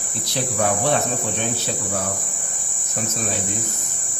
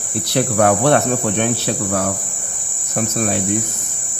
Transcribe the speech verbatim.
a check valve. What are some for joining check valve? Something like this.